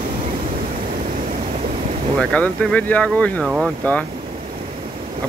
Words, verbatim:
Molecada não tem medo de água hoje não, onde tá?